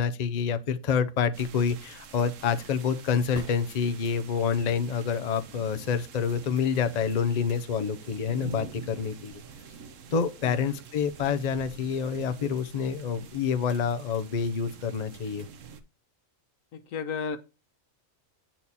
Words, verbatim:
चाहिए या फिर थर्ड पार्टी कोई। और आजकल बहुत कंसल्टेंसी ये वो ऑनलाइन अगर आप सर्च करोगे तो मिल जाता है लोनलीनेस वालों के लिए, है ना? बातें करने के लिए। तो पेरेंट्स के पास जाना चाहिए और या फिर उसने अ, ये वाला अ, वे यूज़ करना चाहिए? देखिए, अगर